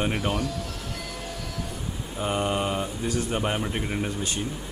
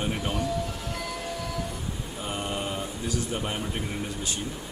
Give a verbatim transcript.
Turn it on. Uh, this is the biometric attendance machine.